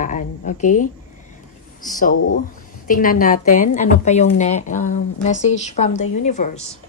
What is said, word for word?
Okay? So, tingnan natin ano pa yung ne- um, message from the universe.